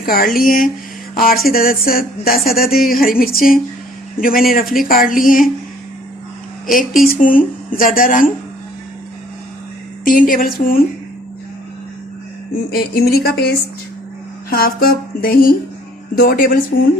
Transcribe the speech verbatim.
काट लिए हैं। आठ से दस दस अदद हरी मिर्चें जो मैंने रफली काट ली हैं। एक टीस्पून ज़रदा रंग, तीन टेबलस्पून इमली का पेस्ट, हाफ कप दही, दो टेबलस्पून